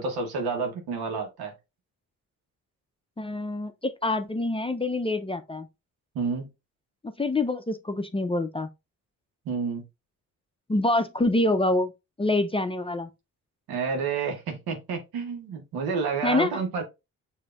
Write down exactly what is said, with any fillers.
तो सबसे ज़्यादा पिटने वाला आता है। हम्म, एक आदमी है, डेली लेट जाता है हुँ, और फिर भी बॉस उसको कुछ नहीं बोलता। हुँ। बॉस खुद ही होगा वो, लेट जाने वाला। अरे! मुझे लग है रहा था ना? तुम प